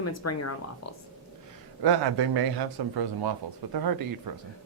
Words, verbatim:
It's bring your own waffles. Uh, they may have some frozen waffles, but they're hard to eat frozen.